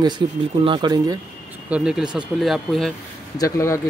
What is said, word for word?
Skip बिल्कुल ना करेंगे। करने के लिए सबसे पहले आपको यह जक लगा के